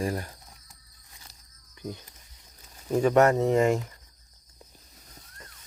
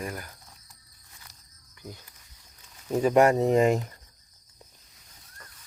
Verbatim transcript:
นี่นะนี่จะบ้านยังไง